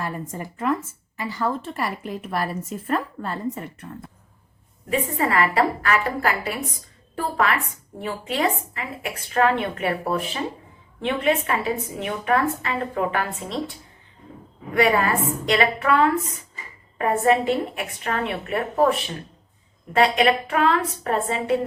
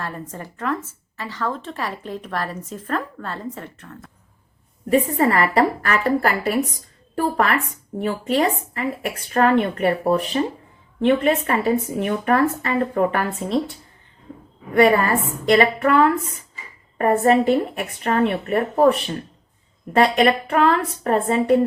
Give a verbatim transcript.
valence electrons and how to calculate valency from valence electrons. This is an atom. Atom contains two parts, nucleus and extranuclear portion. Nucleus contains neutrons and protons in it, whereas electrons present in extranuclear portion. The electrons present in